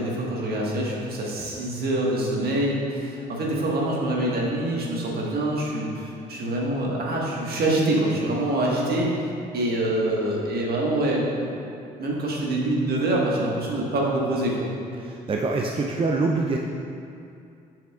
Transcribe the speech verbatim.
Des fois, quand je regarde ça, je suis plus à six heures de sommeil. En fait, des fois, vraiment, je me réveille la nuit, je me sens pas bien, je suis je suis vraiment, heu, ah, je je suis agité, quoi, je suis vraiment agité et heu et vraiment, ouais, même quand je fais des nuits de neuf heures, bah, j'ai l'impression de pas me reposer, quoi. D'accord. Est-ce que tu as l'obliga